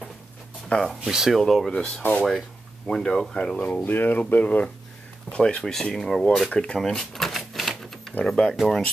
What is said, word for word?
uh, we sealed over this hallway window. Had a little little bit of a place we seen where water could come in. Got our back door installed.